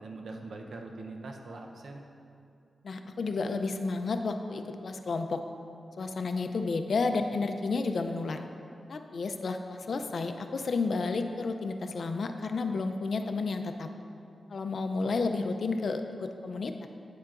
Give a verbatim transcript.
dan mudah kembali ke rutinitas setelah absen. Nah, aku juga lebih semangat waktu ikut kelas kelompok. Suasananya itu beda dan energinya juga menular. Tapi setelah kelas selesai, aku sering balik ke rutinitas lama karena belum punya teman yang tetap. Kalau mau mulai lebih rutin ke ikut komunitas,